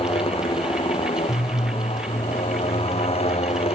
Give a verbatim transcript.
(no speech)